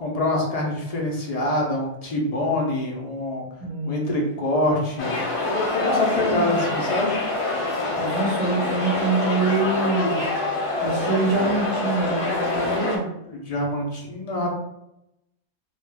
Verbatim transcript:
comprar umas carnes diferenciadas, um T-bone, um, um entrecorte. Essa pegada assim, sabe? Nossa, eu sou diamantina. Diamantina.